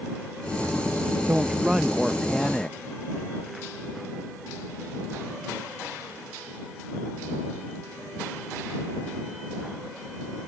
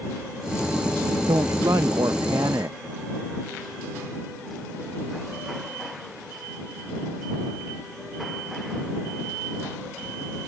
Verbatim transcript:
Don't run or panic.